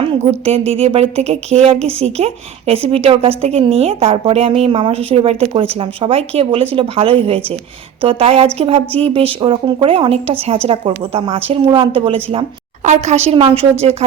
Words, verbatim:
ঘুরতে, দিদির বাড়ি থেকে খেয়ে আর কি শিখে রেসিপিটা ওর কাছ থেকে নিয়ে তারপরে আমি মামা শ্বশুরের বাড়িতে করেছিলাম। সবাই খেয়ে বলেছিল ভালোই হয়েছে, তো তাই আজকে ভাবছি বেশ ওরকম করে অনেকটা ছ্যাঁচড়া করব। তা মাছের মুড়ো আনতে বলেছিলাম আর খাসির মাংস যে